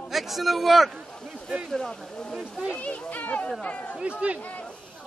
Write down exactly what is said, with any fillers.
Excellent work. Hep beraber. Hep beraber.